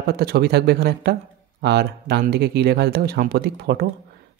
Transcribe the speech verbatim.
তারপর তার ছবি থাকবে এখানে একটা, আর ডান দিকে কী লেখা আছে দেখো, সাম্প্রতিক ফটো